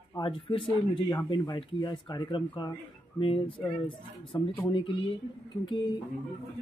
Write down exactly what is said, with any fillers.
आज फिर से मुझे यहाँ पे इनवाइट किया इस कार्यक्रम का में सम्मिलित होने के लिए, क्योंकि